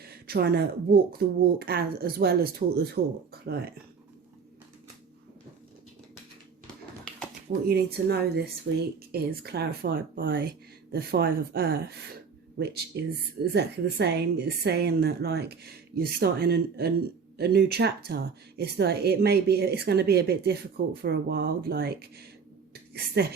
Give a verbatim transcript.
trying to walk the walk as, as well as talk the talk. Like, what you need to know this week is clarified by the Five of Earth, which is exactly the same. It's saying that, like, you're starting an, an, a new chapter. It's like, it may be, it's going to be a bit difficult for a while, like, stepping